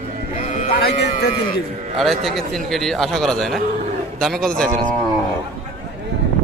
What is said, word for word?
আড়াই থেকে তিন কেজি আশা করা যায় না? দামে কত চাইছেন?